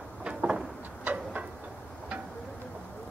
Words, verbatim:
(no speech)